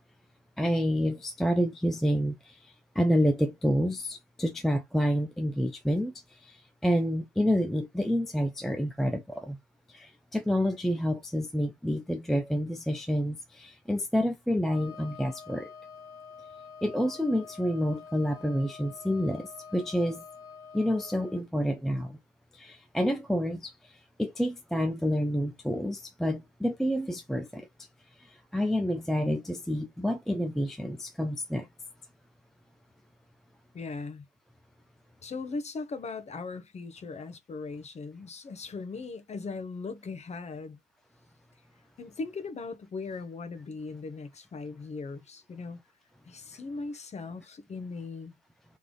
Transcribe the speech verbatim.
I've started using analytic tools to track client engagement, and you know the, the insights are incredible. Technology helps us make data-driven decisions instead of relying on guesswork. It also makes remote collaboration seamless, which is, you know, so important now. And of course, it takes time to learn new tools, but the payoff is worth it. I am excited to see what innovations comes next. Yeah. So let's talk about our future aspirations. As for me, as I look ahead, I'm thinking about where I want to be in the next five years. You know, I see myself in a